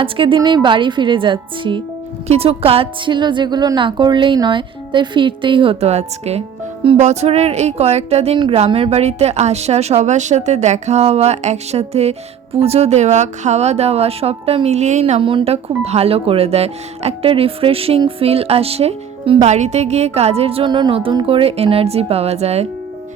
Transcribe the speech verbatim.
আজকের দিনেই বাড়ি ফিরে যাচ্ছি। কিছু কাজ ছিল যেগুলো না করলেই নয়, তাই ফিরতেই হতো আজকে। বছরের এই কয়েকটা দিন গ্রামের বাড়িতে আসা, সবার সাথে দেখা হওয়া, একসাথে পুজো দেওয়া, খাওয়া দাওয়া সবটা মিলিয়েই না মনটা খুব ভালো করে দেয়। একটা রিফ্রেশিং ফিল আসে, বাড়িতে গিয়ে কাজের জন্য নতুন করে এনার্জি পাওয়া যায়।